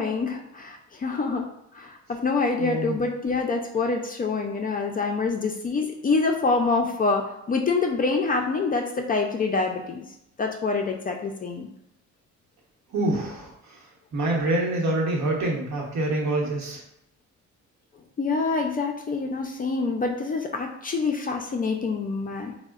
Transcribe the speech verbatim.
Yeah, I've no idea too, but yeah, that's what it's showing. You know, Alzheimer's disease is a form of uh, within the brain happening. That's the type three diabetes. That's what it exactly saying. Whew, my brain is already hurting after hearing all this. Yeah, exactly. You know, same. But this is actually fascinating, man.